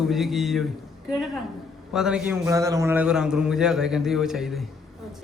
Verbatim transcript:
ਜੀ ਕੀ ਹੋਈ ਕਿਹੜੇ ਰੰਗ ਪਤਾ ਨਹੀਂ ਕੀ ਉਂਗਲਾਂ ਦਾ ਲਾਉਣ ਵਾਲਾ ਕੋਈ ਰੰਗ ਰੂੰਗ ਜਿਹਾ ਹੈਗਾ ਕਹਿੰਦੀ ਉਹ ਚਾਹੀਦਾ